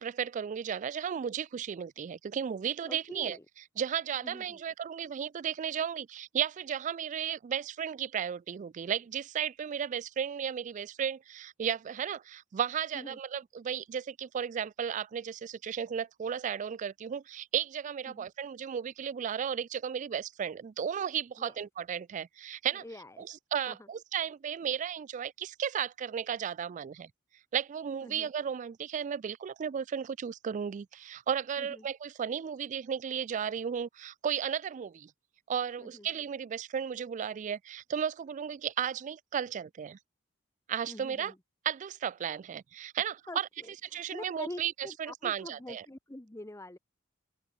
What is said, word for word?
Prefer करूँगी ज़्यादा जहाँ मुझे खुशी मिलती है, क्योंकि मूवी तो देखनी ओके। है। जहाँ ज़्यादा मैं हुँ, एन्जॉय करूँगी वहीं तो देखने जाऊँगी, या फिर जहाँ मेरे बेस्ट फ्रेंड की प्रायोरिटी होगी, लाइक जिस साइड पे मेरा बेस्ट फ्रेंड या मेरी बेस्ट फ्रेंड या फ है ना? वहाँ हुँ, ज़्यादा हुँ, मतलब वही, जैसे कि फॉर एग्ज़ाम्पल आपने जैसे सिचुएशंस, मैं थोड़ा-सा ऐड ऑन करती हूँ। एक जगह मेरा हुँ, हुँ, बॉयफ्रेंड मुझे मूवी के लिए बुला रहा है और एक जगह मेरी बेस्ट फ्रेंड, दोनों ही बहुत यस, इम्पोर्टेंट है, है ना? यस। उस अ, हाँ, हाँ। उस टाइम पे मेरा एन्जॉय किसके साथ करने का ज़्यादा मन है। लाइक like, वो हुँ, मूवी हुँ, अगर रोमांटिक है, मैं बिल्कुल अपने बॉयफ्रेंड को चूज़ करूँगी। और हुँ, अगर हुँ, मैं कोई फनी मूवी देखने के लिए जा रही हूँ, कोई अनदर मूवी, और हुँ, हुँ, उसके लिए मेरी बेस्ट फ्रेंड मुझे बुला रही है, तो मैं उसको बोलूँगी कि आज नहीं, कल चलते हैं। आज हुँ, तो हुँ, मेरा हुँ। अ, दूसरा प्लान है, है ना? और ओके, ऐसी सिचुएशन में मतलब कहीं न मोस्टली कहीं बेस्ट फ्रेंड्स बाकी मान सब जाते हैं। बेस्ट फ्रेंड को ही देने वाले।